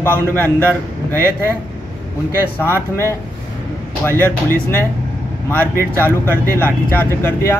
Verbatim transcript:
Compound में अंदर गए थे, उनके साथ में ग्वालियर पुलिस ने मारपीट चालू कर दी, लाठीचार्ज कर दिया।